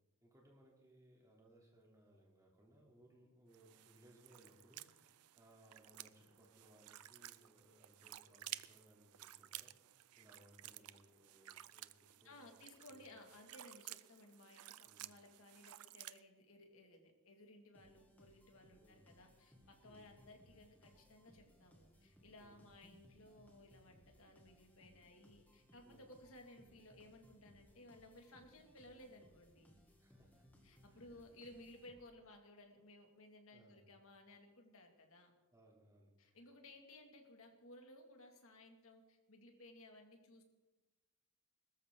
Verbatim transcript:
ఇంకోటి మనకి అనాథ శరణాలయం కాకుండా ఊర్లు విలేజ్‌లో ఉన్నప్పుడు ఆహ్, మన చుట్టుపక్కల వాళ్ళకి అంటే వాళ్ళ కుటుంబాన్ని చూసుకుంటా ఇలా వంటలు ఆ! తీసుకోండి. ఆ! అంతేనండి చెప్తామండి. మా ఇంటి పక్కన వాళ్ళకి కానీ, లేకపోతే ఎవరైనా ఎదు ఎదు ఎదు ఎదురింటి వాళ్ళు, పొరుగింటి వాళ్ళు ఉంటారు కదా! పక్క వాళ్ళందరికీ గనుక ఖచ్చితంగా చెప్తాము. ఇలా మా ఇంట్లో ఇలా వంటకాలు మిగిలిపోయినాయి. కాకపోతే ఒక్కొక్కసారి నేను ఫీల్ ఏమనుకుంటానంటే వాళ్ళు ఒకవేళ ఫంక్షన్‌కి పిలవలేదనుకోండి, అప్పుడు ఈళ్ళు మిగిలిపోయిన కూరలు మాకివ్వడానికి మేము మేము ఆ! తినడానికి దొరికామా అని అనుకుంటారు కదా! అవును. అవును. ఇంకొకటేంటి అంటే కూడా కూరలు కూడా సాయంత్రం మిగిలిపోయినయి అవన్నీ చూస్